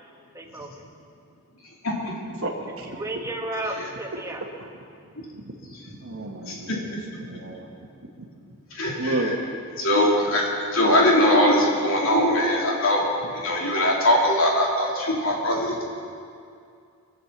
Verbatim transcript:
Stay focused. If you win your route, hit me up. Joe, I, Joe, I didn't know all this was going on, man. I thought, you know, you and I talk a lot. I thought you was my brother.